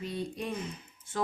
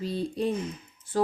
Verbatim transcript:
be in. So